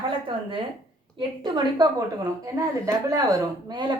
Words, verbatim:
அகலத்தை வந்து எட்டு மடிப்பாக போட்டுக்கணும். ஏன்னா அது டபுளாக வரும். மேலே